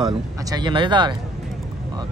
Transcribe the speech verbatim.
अच्छा ये मज़ेदार है।